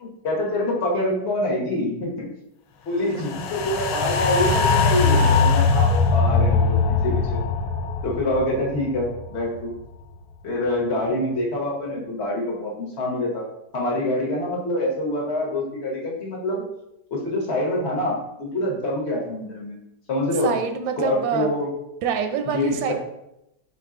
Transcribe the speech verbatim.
कहता तेरे को पकड़ कौन आएगी? पुलिस तो बाहर खड़ी है, तुझे कैसे लेके जाए? मैं हाँ वो बाहर है, रुको पीछे पीछे। तो फिर पापा कहते हैं ठीक है बैठ तू। फिर गाड़ी भी देखा पापा ने, तो गाड़ी का बहुत नुकसान हो गया था। हमारी गाड़ी का ना मतलब ऐसे हुआ था दोस्त की गाड़ी का कि मतलब उसका जो साइड में था ना, वो पूरा दब गया था अंदर में। समझ रहे हो? साइड मतलब स्कॉर्पियो ड्राइवर वाली गेट। साइड?